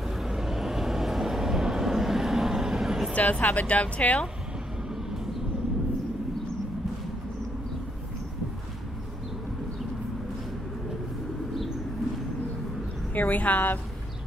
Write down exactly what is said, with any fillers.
This does have a dovetail. Here we have